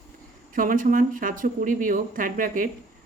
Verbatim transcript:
সমান সমান সাতশো কুড়ি বিয়োগ থার্ড ব্র্যাকেট